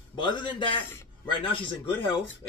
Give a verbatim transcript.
But other than that, right now she's in good health.